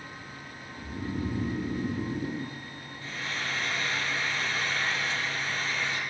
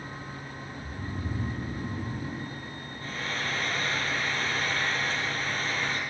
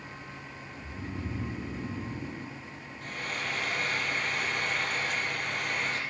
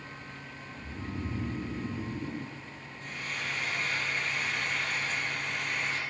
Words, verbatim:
(no speech)